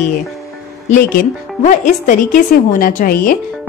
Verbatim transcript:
लेकिन वह इस तरीके से होना चाहिए